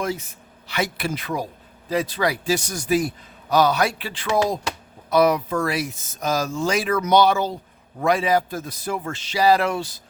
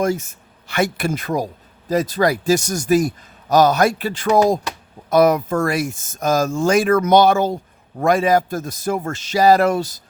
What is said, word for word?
Voice height control. That's right. This is the uh, height control uh, for a uh, later model right after the Silver Shadows.